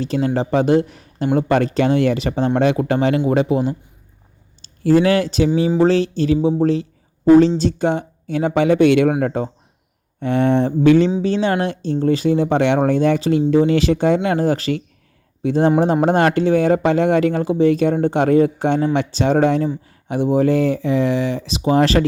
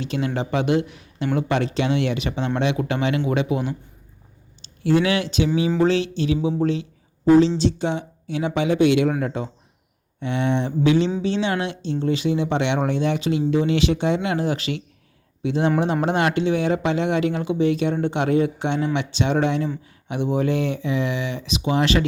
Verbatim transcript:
ഇരിക്കുന്നുണ്ട്. അപ്പോൾ അത് നമ്മൾ പറിക്കാമെന്ന് വിചാരിച്ചു. അപ്പോൾ നമ്മുടെ കുട്ടന്മാരും കൂടെ പോന്നു. ഇതിന് ചെമ്മീൻ പുളി, ഇരുമ്പും പുളി, പുളിഞ്ചിക്ക, ഇങ്ങനെ പല പേരുകളുണ്ട് കേട്ടോ. ബിലിമ്പി എന്നാണ് ഇംഗ്ലീഷിൽ ഇതിനെ പറയാറുള്ളത്. ഇത് ആക്ച്വലി ഇന്തോനേഷ്യക്കാരനാണ് കക്ഷി. ഇത് നമ്മൾ നമ്മുടെ നാട്ടിൽ വേറെ പല കാര്യങ്ങൾക്ക് ഉപയോഗിക്കാറുണ്ട്. കറി വെക്കാനും അച്ചാറിടാനും അതുപോലെ സ്ക്വാഷ്